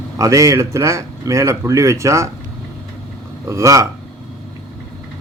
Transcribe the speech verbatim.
அதே இடத்துல மேலே புள்ளி வச்சா க